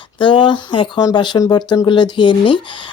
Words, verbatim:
তো এখন বাসন বর্তনগুলো ধুয়ে নিই।